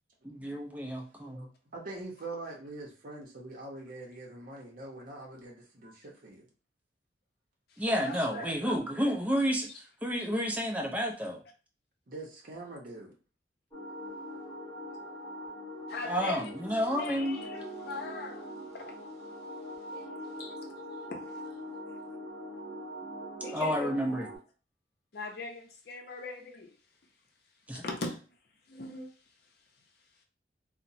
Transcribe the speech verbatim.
You're welcome. I think he felt like we his friends, so we obligated to give him money. No, we're not obligated just to do shit for you. Yeah, no. Wait, who, who, who are you, who are you, who are you saying that about though? This scammer dude. Oh no, I mean. Oh, I remember. Nigerian scammer, baby.